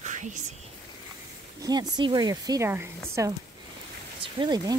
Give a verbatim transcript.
crazy. You can't see where your feet are, so it's really dangerous.